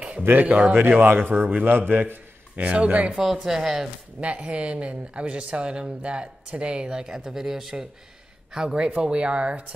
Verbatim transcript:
Vic, video our videographer. We love Vic. And, so grateful um, to have met him. And I was just telling him that today, like at the video shoot, how grateful we are to